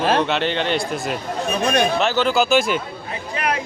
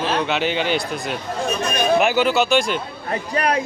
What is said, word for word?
গাড়ি গাড়ি আসতেছে ভাই, গরু কত হয়েছে?